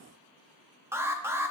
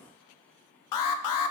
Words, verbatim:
(no speech)